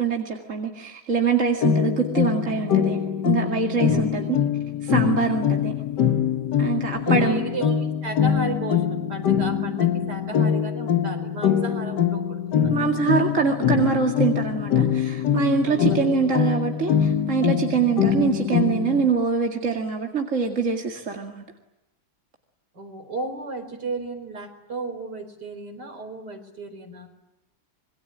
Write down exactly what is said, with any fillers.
ఉండని చెప్పండి. Lemon rice ఉంటది, గుత్తి వంకాయ ఉంటది, ఇంగా వైట్ రైస్ ఉంటది, సాంబార్ ఉంటది, ఆహ్, ఇంకా అంటే అప్పడం. ఇది ఓన్లీ శాకాహారి భోజనం. పండుగ ఆ పండగకి శాకాహారిగానే ఉండాలి. మాంసాహారం ఉండకూడదు అంతే. మాంసాహారం కను కనుమ రోజు తింటారనమాట. మా ఇంట్లో చికెన్ ఓకే. తింటారు గాబట్టి, మా ఇంట్లో చికెన్ తింటారు. నేను చికెన్ తినను. నేను ఓ వెజిటేరియన్ గాబట్టి నాకు ఎగ్ చేసిస్తారనమాట. ఓహ్! Ovo vegetarian, lacto Ovo వెజిటేరియనా? Ovo వెజిటేరియనా?